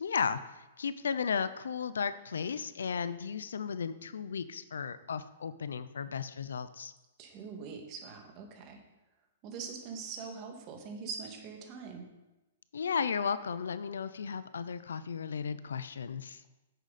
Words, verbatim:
Yeah, keep them in a cool, dark place and use them within two weeks for of opening for best results. Two weeks. Wow. Okay. Well, this has been so helpful. Thank you so much for your time. Yeah, you're welcome. Let me know if you have other coffee related questions.